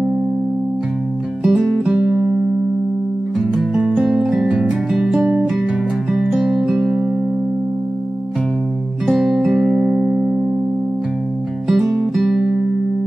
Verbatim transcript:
(no speech)